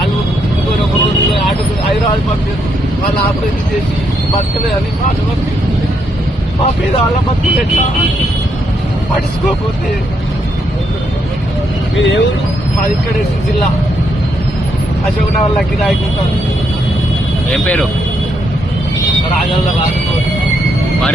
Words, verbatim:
వాళ్ళు ఇంకొక రోజు ఆటో హైదరాబాద్ పంపారు, వాళ్ళు ఆపరేషన్ చేసి బతకలే అని బాధ పడుతుంది. మా మీద వాళ్ళ బతుకులు ఎట్లా పడుచుకోకపోతే. మీరు ఎవరు? మాది ఇక్కడే జిల్లా అశోక్ నగర్ లక్కి రాయకుంటారు. ఏం పేరు? రాజల్ల రాజు.